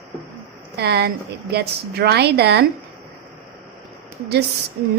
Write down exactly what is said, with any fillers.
and it gets dry, then just